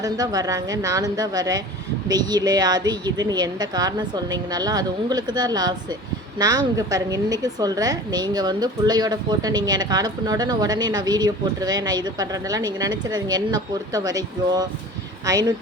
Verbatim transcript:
தான் வர்றாங்க, நானும் தான் வரேன், வெயில் அது இதுன்னு எந்த காரணம் சொன்னீங்கனாலும் அது உங்களுக்கு தான் லாஸு. நான் இங்கே பாருங்கள் இன்றைக்கி சொல்கிறேன், நீங்கள் வந்து பிள்ளையோட ஃபோட்டோ நீங்கள் எனக்கு அனுப்புனோட நான் உடனே நான் வீடியோ போட்டுருவேன், நான் இது பண்ணுறதெல்லாம் நீங்கள் நினச்சிடாதீங்க. என்னை பொறுத்த வரைக்கும் ஐநூற்றி